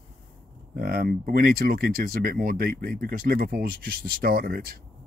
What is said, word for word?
Um, but we need to look into this a bit more deeply, because Liverpool's just the start of it.